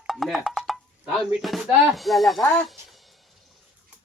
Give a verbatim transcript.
લે તા મીઠા દીધા લે લે કા